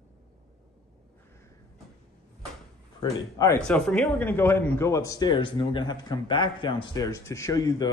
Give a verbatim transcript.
Pretty. All right, so from here we're gonna go ahead and go upstairs, and then we're gonna have to come back downstairs to show you the